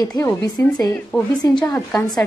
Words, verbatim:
येथे ओबीसींचे ओबीसींच्या हक्कांसाठी